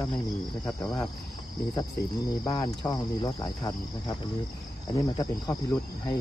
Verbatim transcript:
ก็ไม่มีนะครับแต่ว่ามีทรัพย์สินมีบ้านช่องมีรถหลายคันนะครับอันนี้อันนี้มันก็เป็นข้อพิรุธให้